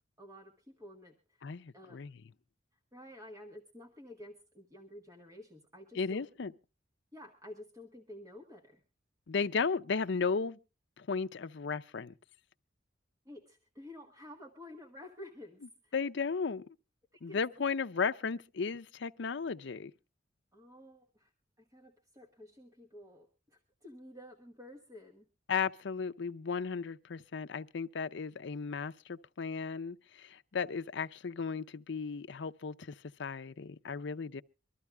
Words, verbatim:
a lot of people and that, I uh agree. right, I I'm it's nothing against younger generations, I just It don't isn't. yeah, I just don't think they know better. They don't, they have no point of reference. Right, they don't have a point of reference. They don't. I think Their it's point of reference is technology. Oh, I gotta p start pushing people to meet up in person. Absolutely, one hundred percent. I think that is a master plan that is actually going to be helpful to society. I really do.